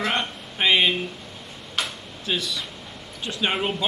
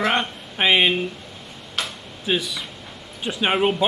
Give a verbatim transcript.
and there's just no real